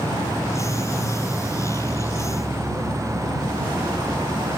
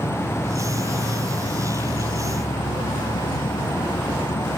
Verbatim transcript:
(no speech)